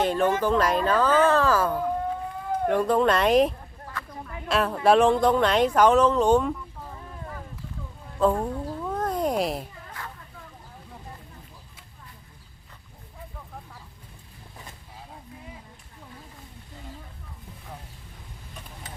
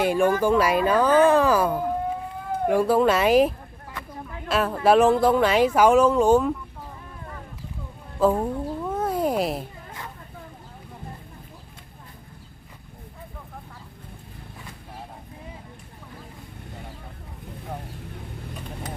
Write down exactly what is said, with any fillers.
ลงตรงไหนเนาะลงตรงไหนอ่ะจะลงตรงไหนเสาลงหลุมโอ้ย